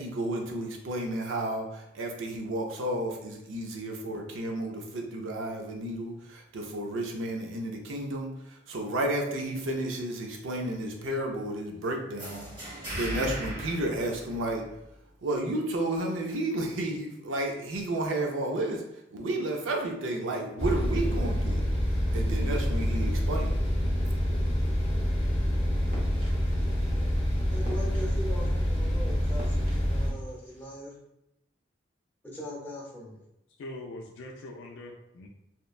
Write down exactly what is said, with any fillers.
he go into explaining how after he walks off, it's easier for a camel to fit through the eye of a needle than for a rich man to enter the kingdom. So right after he finishes explaining this parable, this breakdown, then that's when Peter asks him like, well, you told him if he leave, like he gonna have all this. We left everything, like what are we gonna do? And then that's when he explained. What y'all got from me? So was Jethro under